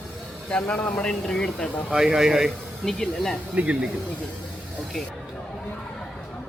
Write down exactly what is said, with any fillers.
ചേട്ടനാണ് നമ്മുടെ ഇന്റർവ്യൂ എടുത്തത്. Hi hi hi. നിഖിൽ അല്ലേ? നിഖിൽ നിഖിൽ. ഓക്കെ.